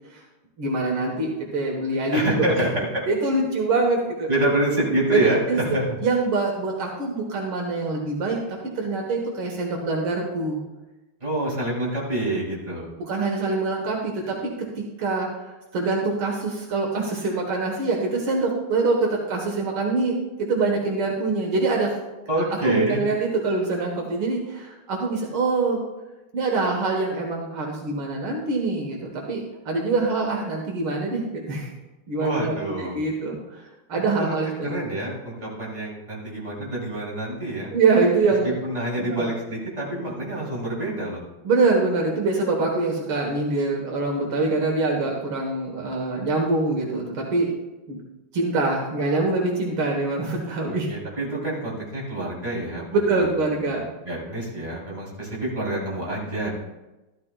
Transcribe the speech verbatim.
Gimana nanti kita beli aja gitu. Itu lucu banget gitu. Beda prinsip gitu Beda ya? prinsip yang ba buat aku bukan mana yang lebih baik, tapi ternyata itu kayak sendok dan garpu. Oh, saling melengkapi gitu. Bukan hanya saling melengkapi, tetapi ketika tergantung kasus, kalau kasusnya makan nasi ya kita sendok, tapi kalau tetap kasusnya makan mie, kita banyakin garpunya. Jadi ada aku bisa Oke. lihat itu kalau bisa nangkepnya. Jadi aku bisa, "Oh, ini ada hal-hal yang emang harus gimana nanti nih," gitu. Tapi ada juga hal, "Ah, nanti gimana deh," gitu. Gimana nanti, kayak Waduh. gitu. Ada hal-hal Ungkapannya seperti keren itu. ya, ungkapan yang nanti gimana dan gimana nanti ya. Iya, itu yang Meskipun hanya dibalik sedikit, tapi maknanya langsung berbeda loh. Benar benar, itu biasa bapakku yang suka nyindir orang Betawi karena dia agak kurang, eee, nyambung gitu. Tetapi cinta, nggak nyambung tapi cinta dia orang Betawi. Oke, tapi itu kan konteksnya keluarga ya, Betul, bukan keluarga. etnis ya, memang spesifik keluarga kamu aja.